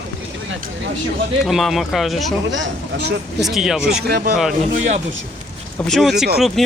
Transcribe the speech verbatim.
А мама каже, що? Такі яблучки гарні. А по чому ці крупні?